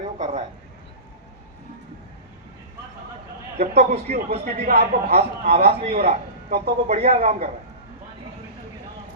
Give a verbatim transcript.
कर रहा है। जब तक उसकी उपस्थिति का आपको भास आभास नहीं हो रहा तब तक वो बढ़िया काम कर रहा है।